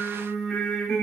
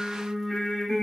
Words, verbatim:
(no speech)